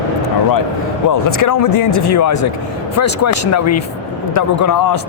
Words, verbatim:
All right, well, let's get on with the interview, Isaac. First question that we that we're going to ask